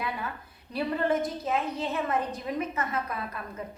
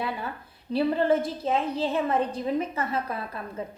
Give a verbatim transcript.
ना न्यूमरोलॉजी क्या है, ये है हमारे जीवन में कहाँ कहाँ काम करती